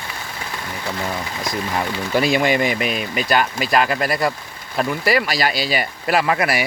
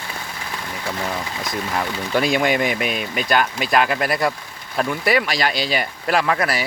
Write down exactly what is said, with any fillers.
อันนี้ก็มามาซื้อมาหาอุดหนุนตอนนี้ยังไม่ไม่ไม่ไม่จ้าไม่จ้ากันไปนะครับถนนเต็มอายาเอเนี่ยไปรับมากันไหน